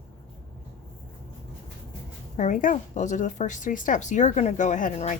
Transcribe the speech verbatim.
There we go. Those are the first three steps. You're going to go ahead and write